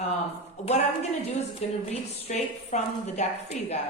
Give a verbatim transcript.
Um, what I'm going to do is going to read straight from the deck for you guys.